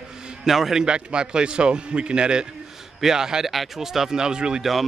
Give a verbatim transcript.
Now we're heading back to my place so we can edit. But yeah, I had actual stuff and that was really dumb.